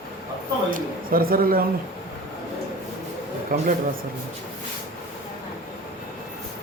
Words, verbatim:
సరే సరేలే అమ్మ కంప్లీట్ రా సార్.